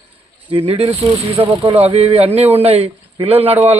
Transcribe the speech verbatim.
ఈ నీడిల్స్ సీసా బొక్కలు అవి ఇవి అన్నీ ఉన్నాయి. పిల్లలు నడవాలి.